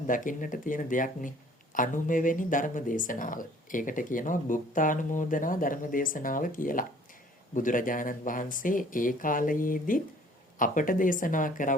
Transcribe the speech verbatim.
දකින්නට තියෙන දෙයක්නේ අනුමෙවෙනි ධර්ම දේශනාව. ඒකට කියනවා භුක්තානුමෝදනා ධර්ම දේශනාව කියලා. බුදුරජාණන් වහන්සේ ඒ කාලයේදී අපට දේශනා කරා